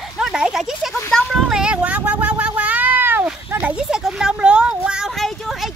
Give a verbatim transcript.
Nó đẩy cả chiếc xe công tông luôn nè. Wow wow wow wow wow. Nó đẩy chiếc xe công tông luôn. Wow, hay chưa, hay